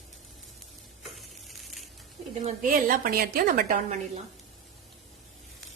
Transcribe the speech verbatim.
இது மாதிரியே எல்லா பணியாரத்தையும் நம்ம டர்ன் பண்ணிடலாம்.